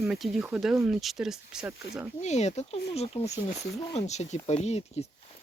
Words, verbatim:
Ми тоді ходили, вони чотириста п'ятдесят казали. Ні, та то може, тому що не сезон, ще типа рідкість.